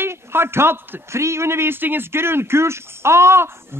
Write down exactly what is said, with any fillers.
har tatt friundervisningens grunnkurs A.